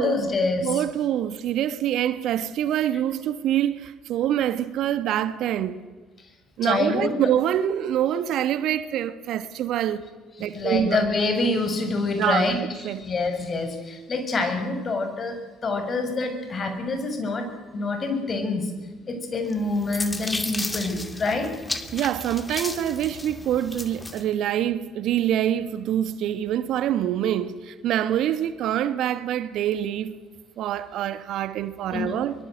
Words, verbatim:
those days. Oh, too, seriously, and festival used to feel so magical back then. Nowadays, Childhood, no one, no one celebrate fe- festival like too like the much. way we used to do it, Yeah, right? exactly. Yes, yes. Like childhood taught us, taught us that happiness is not not in things, it's in moments and people, right? Yeah, sometimes I wish we could rel- relive, relive those days even for a moment. Memories we can't back, but they live for our heart and forever.